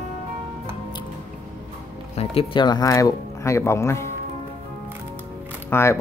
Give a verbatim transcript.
Này, tiếp theo là hai bộ hai cái bóng này, hai